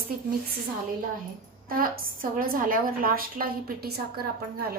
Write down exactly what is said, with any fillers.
व्यवस्थित मिक्स झालेलं आहे. आता सगळं झाल्यावर लास्टला ही पिठी साखर आपण घालू.